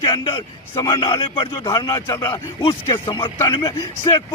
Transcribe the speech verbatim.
के अंदर समानालय पर जो धरना चल रहा है उसके समर्थन में शेख